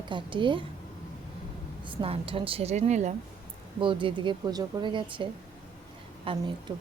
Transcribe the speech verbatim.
কাটিয়ে স্নান টান সেরে নিলাম। বৌদি এদিকে পুজো করে গেছে, আমি একটু